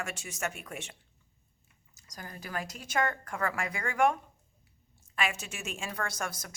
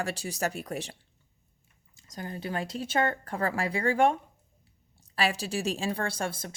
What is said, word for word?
have a two-step equation. So I'm going to do my t-chart, cover up my variable. I have to do the inverse of subtraction.